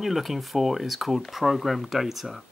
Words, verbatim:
you're looking for is called program data.